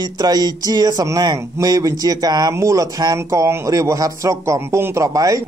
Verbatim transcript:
ไตรเจียสำนักเมวินเจียกามูลธานกองเรียบหัดสกกอมปุงตรใบ